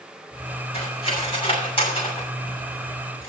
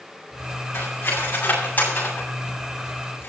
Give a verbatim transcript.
(no speech)